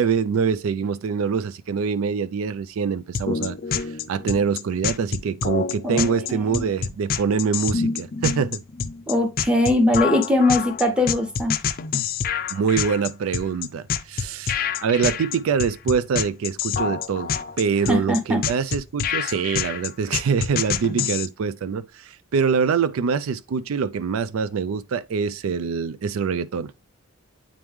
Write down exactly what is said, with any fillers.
nueve seguimos teniendo luz, así que nueve y media, diez recién empezamos a, a tener oscuridad, así que como que tengo este mood de, de ponerme música. Ok, vale. ¿Y qué música te gusta? Muy buena pregunta. A ver, la típica respuesta de que escucho de todo, pero lo que más escucho, sí, la verdad es que es la típica respuesta, ¿no? Pero la verdad lo que más escucho y lo que más, más me gusta es el, es el reggaetón.